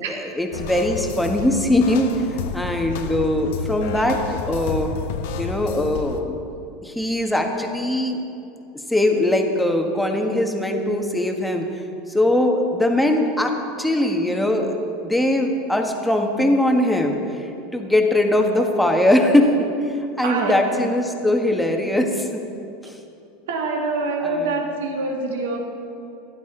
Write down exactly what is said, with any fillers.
It's very funny scene, and uh, from that, uh, you know, uh, he is actually save like uh, calling his men to save him. So the men actually, you know, they are stomping on him to get rid of the fire, and that scene is so hilarious. I know, I know that scene was real.